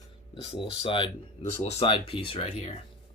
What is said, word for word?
this little side, this little side piece right here.